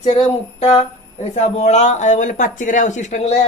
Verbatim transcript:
ചെറിയ മുട്ട, സബോള, അതേപോലെ പച്ചക്കറി അവശിഷ്ടങ്ങള്